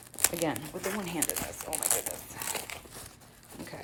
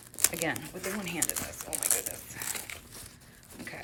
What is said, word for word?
Again, with the one-handedness. Oh my goodness. Okay.